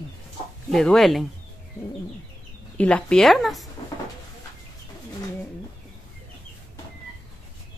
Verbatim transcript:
¿Le duelen? Sí. ¿Y las piernas?